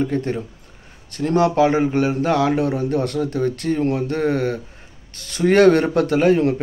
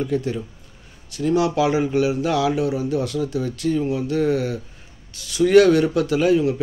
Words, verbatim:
தெரியும். சினிமா பாடல்களிலிருந்து ஆண்டவர் வந்து வசனத்தை வச்சு இவங்க வந்து சுய விருப்பத்தில் இவங்க